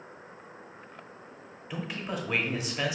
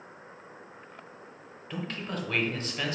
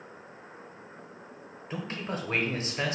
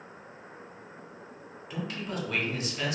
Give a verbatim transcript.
Don't keep us waiting in suspense.